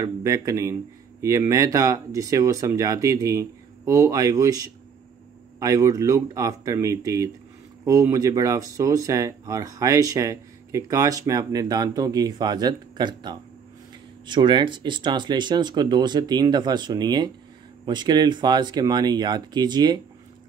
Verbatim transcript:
beckoning, ये मैं था जिसे वो समझाती थी। ओ I wish I would looked after me teeth, ओ मुझे बड़ा अफसोस है और ख्वाहिश है कि काश मैं अपने दांतों की हिफाजत करता। स्टूडेंट्स, इस ट्रांसलेशंस को दो से तीन दफ़ा सुनिए, मुश्किल अल्फाज के मानी याद कीजिए